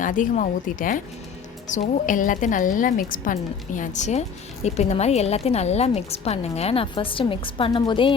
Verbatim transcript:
அதிகமாக ஊற்றிட்டேன். ஸோ எல்லாத்தையும் நல்லா மிக்ஸ் பண்ணியாச்சு. இப்போ இந்த மாதிரி எல்லாத்தையும் நல்லா மிக்ஸ் பண்ணுங்கள். நான் ஃபஸ்ட்டு மிக்ஸ் பண்ணும்போதே